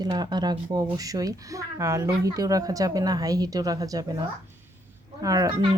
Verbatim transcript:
রাখবো অবশ্যই। আর লো হিটেও রাখা যাবে না, হাই হিটেও রাখা যাবে না। আর